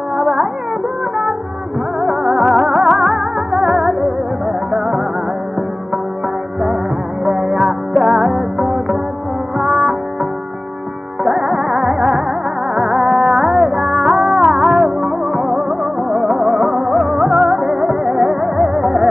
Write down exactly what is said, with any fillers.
(no speech)